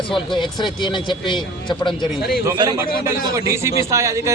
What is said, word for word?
వాళ్ళకి ఎక్స్రే తీయనని చెప్పి చెప్పడం జరిగింది.